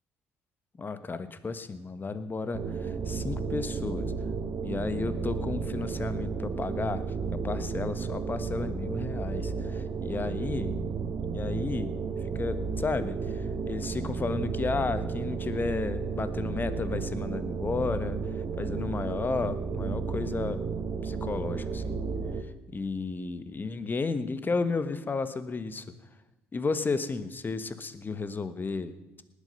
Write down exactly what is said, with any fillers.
Ah, cara, tipo assim, mandaram embora cinco pessoas. E aí eu tô com um financiamento para pagar, a parcela, só a parcela é mil reais. E aí, e aí fica, sabe? Eles ficam falando que ah, quem não tiver batendo meta vai ser mandado embora, fazendo maior, maior coisa psicológica, assim. E, e ninguém, ninguém quer me ouvir falar sobre isso. E você, assim, você, você conseguiu resolver?